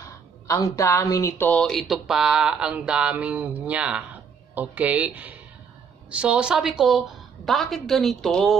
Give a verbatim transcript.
Ang dami nito, ito pa, ang daming niya. Okay? So, sabi ko, bakit ganito?